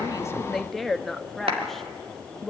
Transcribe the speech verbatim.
Because they dared not thrash.